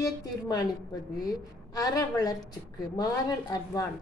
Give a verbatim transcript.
தீர்மானிப்பது அற வளர்ச்சிக்கு மாரல் அட்வான்ஸ்.